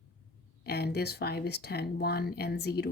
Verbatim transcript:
and this five is ten, one and zero.